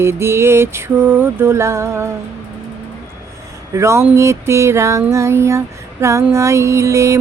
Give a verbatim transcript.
দিয়েছো দোলা রঙেতে রাঙাইয়া রাঙাইলে